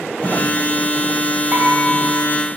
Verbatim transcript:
(no speech)